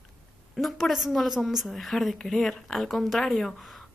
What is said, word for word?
no por eso no los vamos a dejar de querer, al contrario,